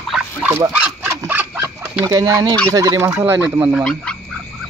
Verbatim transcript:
Coba. Ini kayaknya ini bisa jadi masalah nih teman-teman.